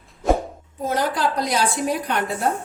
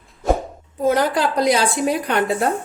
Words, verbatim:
ਪੌਣਾ ਕੱਪ ਲਿਆ ਸੀ ਮੈਂ ਖੰਡ ਦਾ।